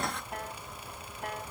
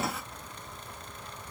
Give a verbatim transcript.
(no speech)